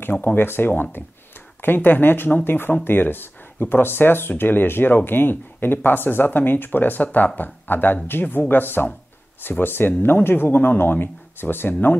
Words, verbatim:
quem eu conversei ontem. Porque a internet não tem fronteiras. E o processo de eleger alguém, ele passa exatamente por essa etapa, a da divulgação. Se você não divulga o meu nome, se você não